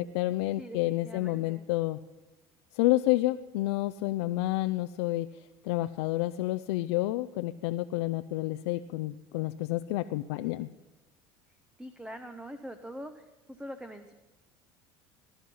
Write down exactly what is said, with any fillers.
Afectarme Sí, que en ese definitivamente. momento solo soy yo, no soy mamá, no soy trabajadora, solo soy yo conectando con la naturaleza y con con las personas que me acompañan. Sí, claro, ¿no? Y sobre todo, justo lo que mencio